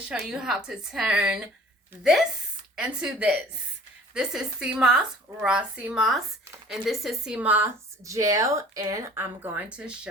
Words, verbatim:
show you how to turn this into this. This is sea moss, raw sea moss, and this is sea moss gel, and I'm going to show